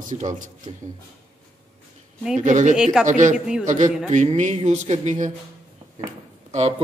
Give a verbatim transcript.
इसी डाल सकते हैं। नहीं, अगर, अगर, एक कप के लिए कितनी यूज होती है ना? अगर क्रीमी यूज करनी है आपको